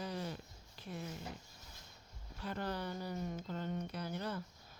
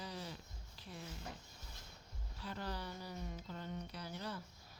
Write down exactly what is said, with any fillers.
그 바라는 그런 게 아니라